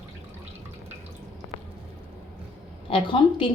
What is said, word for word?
এখন তিন